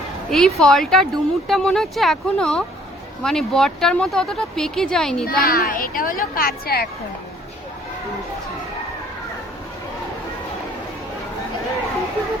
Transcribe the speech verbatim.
এই ফলটা ডুমুরটা মনে হচ্ছে এখনো মানে বটটার মতো অতটা পেকে যায়নি, তাই না? এটা হলো কাঁচা এখন।